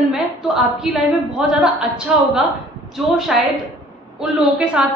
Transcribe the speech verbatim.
में, तो आपकी लाइफ में बहुत ज़्यादा अच्छा होगा, जो शायद उन लोगों के साथ